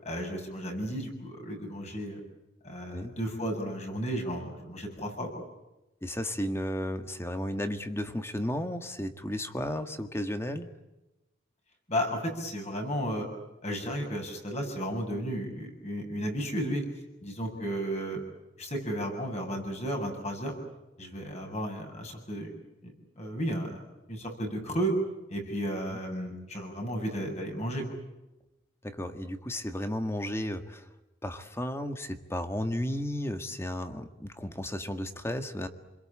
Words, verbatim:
Heu, je vais rester manger à midi du coup, au lieu de manger, heu, Oui. deux fois dans la journée, je vais en je vais manger trois fois, quoi. Et ça, c'est une, heu, c'est vraiment une habitude de fonctionnement? C'est tous les soirs? C'est occasionnel? Bah, en fait, c'est vraiment, heu heu, je dirais qu'à ce stade-là, c'est vraiment devenu u u une habitude, oui. Disons que je sais que vers bon, vers vingt-deux heures-vingt-trois heures, je vais avoir un un sorte de u heu, oui, un une sorte de creux et puis, hem, j'aurais vraiment envie d'a d'aller manger, quoi. D'accord et du coup, c'est vraiment manger, heu, par faim ou c'est par ennui, heu, c'est un une compensation de stress?